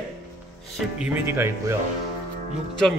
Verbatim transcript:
십이 밀리미터가 있고요. 육 점